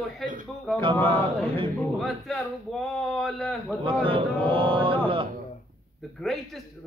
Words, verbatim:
تحب كما تحب وترضى له. The greatest